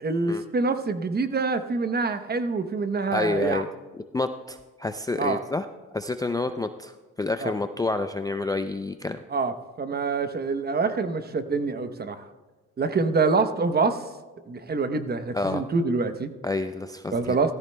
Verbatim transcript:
السبين اوفس الجديده في منها حلو وفي منها ايوه ايوه يعني اتمط حسيت اه صح حسيت ان هو اتمط في الاخر اه مطوع علشان يعملوا اي كلام. اه فما ش... الاواخر مش شدني قوي بصراحه. لكن ذا لاست اوف اس حلوه جدا، احنا في سيزون اه اتنين دلوقتي. اي لاست فاست فذا جامد. لاست